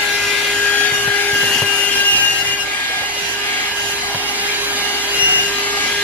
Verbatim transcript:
(no speech)